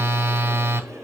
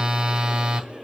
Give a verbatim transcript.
(no speech)